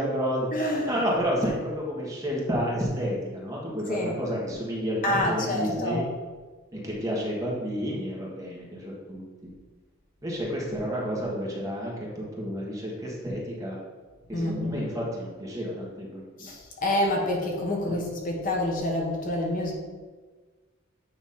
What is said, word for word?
Però, no, no, però sai, proprio come scelta estetica, no? Tu vuoi fare una Sì. cosa che somigli al Ah, cartone Disney certo. e che piace ai bambini e va bene, piace a tutti. Invece questa era una cosa dove c'era anche proprio una ricerca estetica che secondo me Mm. infatti non piaceva tanto ai bambini. Eh, ma perché comunque questi spettacoli c'è la cultura del musical